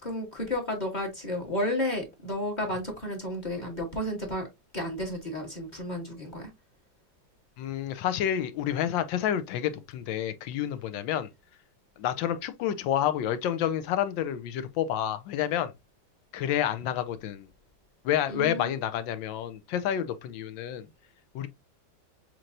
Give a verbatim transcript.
그럼 급여가 너가 지금 원래 너가 만족하는 정도의 한 몇 퍼센트밖에 안 돼서 네가 지금 불만족인 거야? 음, 사실 우리 회사 퇴사율 되게 높은데 그 이유는 뭐냐면 나처럼 축구를 좋아하고 열정적인 사람들을 위주로 뽑아. 왜냐면 그래야 안 나가거든. 왜, 왜 음, 많이 나가냐면 퇴사율 높은 이유는 우리